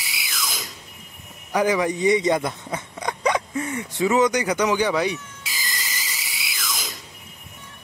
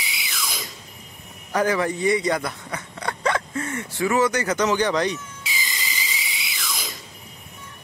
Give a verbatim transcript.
अरे भाई ये क्या था शुरू होते ही खत्म हो गया भाई।